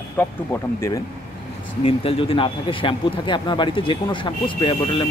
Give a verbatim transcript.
Top to bottom দেবেন। নিম তেল যদি না থাকে, শ্যাম্পু থাকে আপনার বাড়িতে, যে কোনো শ্যাম্পু স্প্রে বটলের